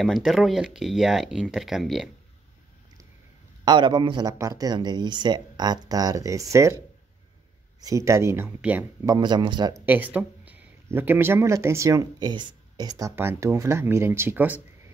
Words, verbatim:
diamante royal que ya intercambié. Ahora vamos a la parte donde dice atardecer citadino. Bien, vamos a mostrar esto. Lo que me llamó la atención es esta pantufla. Miren chicos,